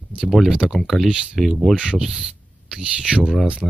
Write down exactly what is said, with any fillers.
Тем более в таком количестве, их больше в тысячу раз, наверное.